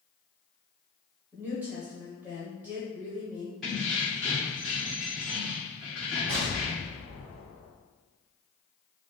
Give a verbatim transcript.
New Testament then did really mean